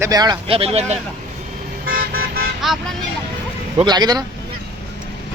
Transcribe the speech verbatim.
બેહાડા ભૂખ લાગી તને?